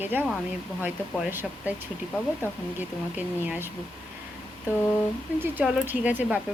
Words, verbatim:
যাও, আমি হয়তো পরের সপ্তাহে ছুটি পাবো, তখন গিয়ে তোমাকে নিয়ে আসবো। তো বলছি চলো ঠিক আছে, বাপের